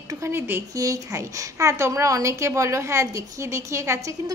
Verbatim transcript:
একটুখানি দেখিয়েই খাই। হ্যাঁ তোমরা অনেকে বলো হ্যাঁ দেখিয়ে দেখিয়ে খাচ্ছে, কিন্তু